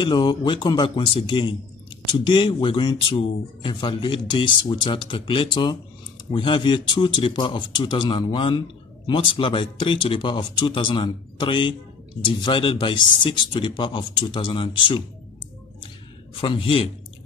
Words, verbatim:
Hello, welcome back once again. Today we're going to evaluate this without calculator. We have here two to the power of two thousand one multiplied by three to the power of two thousand three divided by six to the power of two thousand two. From here,